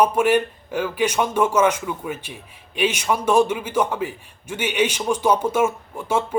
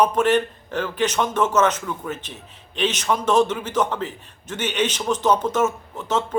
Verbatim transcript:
অপরের কে সন্দেহ করা শুরু করেছে। এই সন্দেহ দূরীভূত হবে যদি এই সমস্ত অপতৎপর